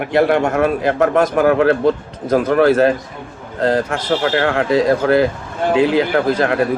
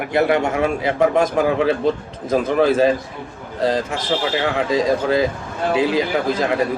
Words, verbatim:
খেয়াল রাখবা, কারণ একবার বাঁশ মারার পরে বহুত যন্ত্রণা হয়ে যায়। পাঁচশো টাকা কাটে, এরপরে ডেইলি একটা পয়সা কাটে, দুই